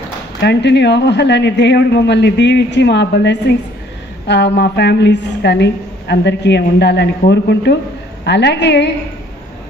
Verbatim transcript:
continue అవ్వాలని దేవుడు మమ్మల్ని దీవించి మా బ్లెస్సింగ్స్ మా ఫ్యామిలీస్ కానీ అందరికీ ఉండాలని కోరుకుంటూ, అలాగే